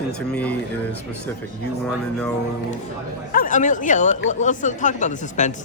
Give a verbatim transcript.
To me is specific. You want to know? I mean, yeah. Let's talk about the suspense.